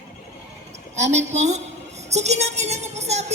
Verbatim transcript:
Amen po. So kinakailangan po sa